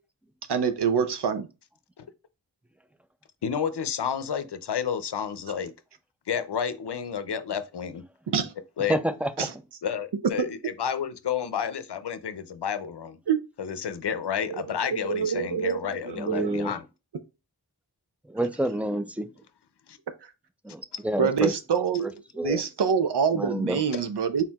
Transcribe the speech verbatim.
and it, it works fine. You know what this sounds like? The title sounds like Get Right Wing or Get Left Wing. Like, the, the, if I was going by this, I wouldn't think it's a Bible room because it says get right. But I get what he's saying, get right or get left behind. What's up, Nancy? Yeah, bro, they stole they stole all the names, bro. They